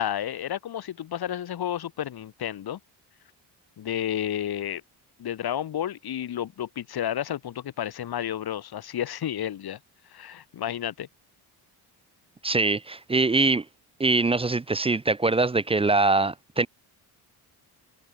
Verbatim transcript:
Ah, e- Era como si tú pasaras ese juego Super Nintendo de, de Dragon Ball y lo, lo pixelaras al punto que parece Mario Bros. Así es nivel ya. Imagínate. Sí, y, y, y no sé si te, si te acuerdas de que la